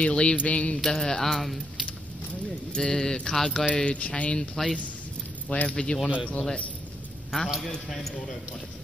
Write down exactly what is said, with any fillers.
leaving the um the cargo train place, wherever you want to call it. Huh? Cargo train auto place.